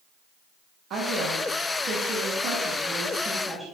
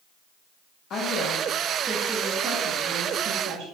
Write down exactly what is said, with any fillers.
I will take your questions.